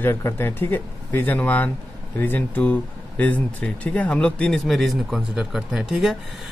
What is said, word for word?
Major करते हैं, ठीक है। Reason one, reason to, reason three, ठीक है। हम लोग तीन इसमें रीजन कंसिडर करते हैं, ठीक है।